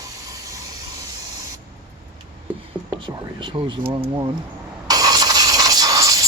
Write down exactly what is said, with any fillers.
Sorry, just hosed the wrong one.